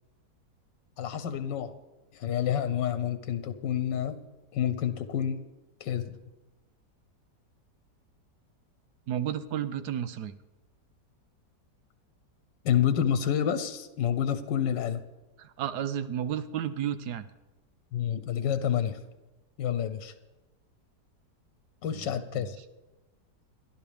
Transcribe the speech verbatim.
على حسب النوع، يعني هي ليها انواع، ممكن تكون وممكن تكون كذا. موجودة في كل البيوت المصرية. البيوت المصرية بس موجودة في كل العالم. اه قصدي موجودة في كل البيوت يعني. مم، بعد كده تمانية. يلا يا باشا، خش على التاسع.